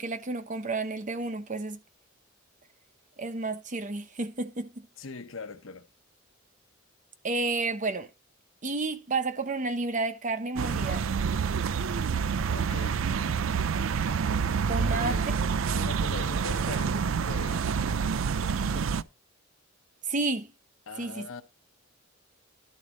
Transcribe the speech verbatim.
que la que uno compra en el de uno, pues es, es más chirri. Sí, claro, claro. Eh, bueno, y vas a comprar una libra de carne molida, tomate. Sí, sí, sí, sí. Ah,